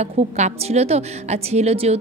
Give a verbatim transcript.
খুব কাঁপছিল তো, আর ছেলে যেহেতু